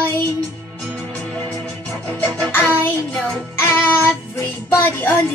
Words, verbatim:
I know everybody on the